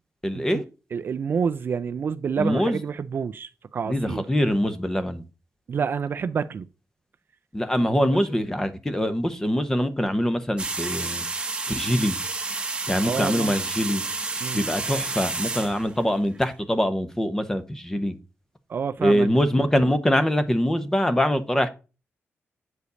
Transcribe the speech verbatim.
الايه؟ ال- الموز، يعني الموز باللبن والحاجات دي الموز؟ ما بحبوش ليه؟ ده فكعصير. خطير الموز باللبن. لا انا بحب اكله. لا، اما هو الموز بي- على كده، بص الموز انا ممكن اعمله مثلا في في الجيلي، يعني ممكن اه اعمله مع الجيلي، مم. بيبقى تحفه. ممكن اعمل طبقه من تحت وطبقه من فوق مثلا في الجيلي. اه إيه، فاهمك. الموز ممكن ممكن اعمل لك الموز بقى، بعمله بطريقه